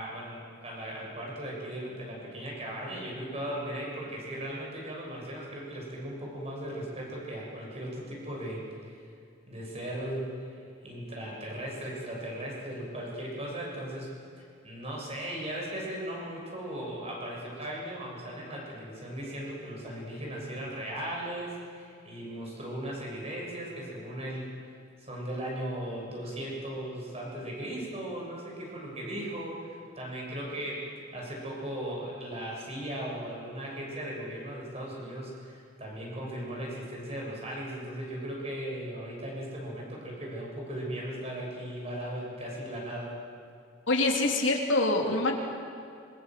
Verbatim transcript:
a la, al cuarto de aquí de, de la pequeña cabaña y yo iba a dormir ahí porque si realmente yo a los marcianos creo que les tengo un poco más de respeto que a cualquier otro tipo de, de ser intraterrestre, extraterrestre, cualquier cosa. Entonces, no sé, ya ves que hace no mucho apareció Jaime Maussan en la televisión diciendo que los alienígenas eran reales y mostró unas evidencias que según él son del año doscientos antes de Cristo, no sé qué fue lo que dijo. También creo que hace poco la C I A o alguna agencia de gobierno de Estados Unidos también confirmó la existencia de los aliens. Entonces yo creo que ahorita en este momento creo que me da un poco de miedo estar aquí varado casi en la nada. Oye, sí es cierto, no me